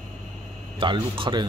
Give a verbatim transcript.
날룩하라는